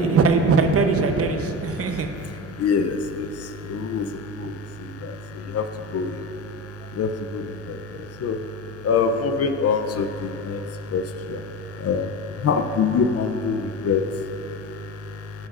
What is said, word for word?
perish, I perish. Yes, yes. Rules, rules, you have to go in. You have to go in that way. So, uh, moving on to the next question. Uh, how do you handle regret?